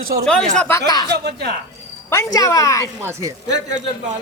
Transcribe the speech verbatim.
ચોવીસો પચાસ પંચાવન